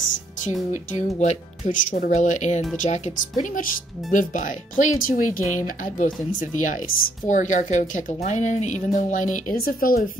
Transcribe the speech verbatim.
to do what Coach Tortorella and the Jackets pretty much live by. Play a two-way game at both ends of the ice. For Jarkko Kekalainen, even though Laine is a fellow